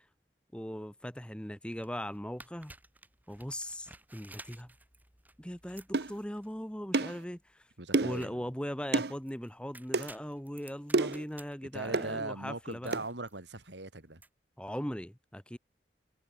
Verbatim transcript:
وفتح النتيجة بقى على الموقع، وبص النتيجة جايب بقى الدكتور يا بابا مش عارف ايه. وال- وابويا بقى ياخدني بالحضن بقى ويلا بينا يا بتاع جدعان ده الموقف وحفلة ده بقى. عمرك ما تنساه في حياتك ده. عمري اكيد.